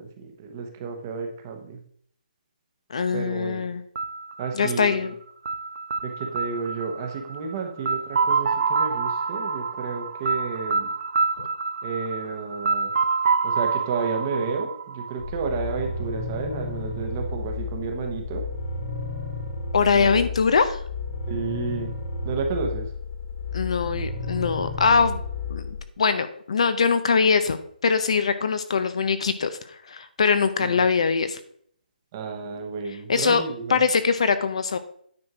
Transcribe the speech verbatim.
Así, les quedó feo el cambio. Pero bueno, Mm, está así, ahí. ¿de qué te digo yo? Así como infantil, otra cosa así que me guste, yo creo que, eh, o sea, que todavía me veo, yo creo que Hora de Aventura, ¿sabes? Algunas veces lo pongo así con mi hermanito. ¿Hora de aventura? Y ¿no la conoces? No, no. Ah, bueno, no, yo nunca vi eso, pero sí reconozco los muñequitos, pero nunca en la Sí. vida vi eso. Ah, bueno, no, sí, Eso igual. parece que fuera como eso.